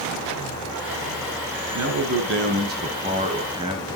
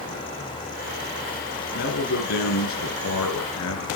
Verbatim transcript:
Never go down into the park and